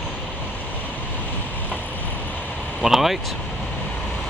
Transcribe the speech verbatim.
one oh eight.